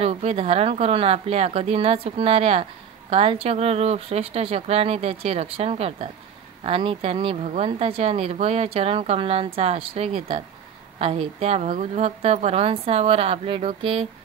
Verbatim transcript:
रूपे धारण करून आपल्या कधी न चुकणाऱ्या कालचक्र रूप श्रेष्ठ चक्राने त्याचे रक्षण करतात आणि त्यांनी भगवंताच्या निर्भय चरण कमलांचा आश्रय घेतात आहे. त्या भगवद्भक्त परमहंसावर आपले डोके